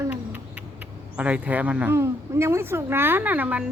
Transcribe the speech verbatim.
อะไรแท้มันน่ะมันยังไม่สุกนะนั่นน่ะมัน